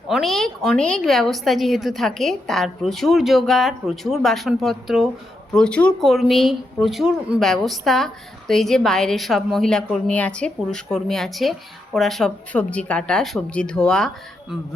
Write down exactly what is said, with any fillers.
অনেক অনেক ব্যবস্থা যেহেতু থাকে, তার প্রচুর জোগাড়, প্রচুর বাসনপত্র, প্রচুর কর্মী, প্রচুর ব্যবস্থা। তো এই যে বাইরে সব মহিলা কর্মী আছে, পুরুষ কর্মী আছে, ওরা সব সবজি কাটা, সবজি ধোয়া,